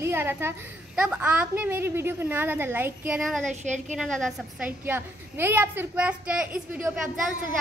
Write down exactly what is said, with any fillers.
आ रहा था, तब आपने मेरी वीडियो को ना ज़्यादा लाइक किया, ना ज़्यादा शेयर किया, ना ज़्यादा सब्सक्राइब किया। मेरी आपसे रिक्वेस्ट है इस वीडियो पे आप ज़्यादा से ज़्यादा